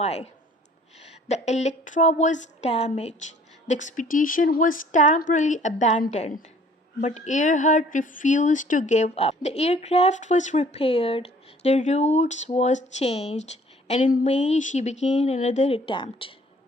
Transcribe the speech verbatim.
Why? The Electra was damaged. The expedition was temporarily abandoned, but Earhart refused to give up. The aircraft was repaired, the routes was changed, and in May she began another attempt.